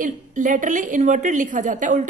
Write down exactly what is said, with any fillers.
laterally inverted लिखा जाता है, उल्टा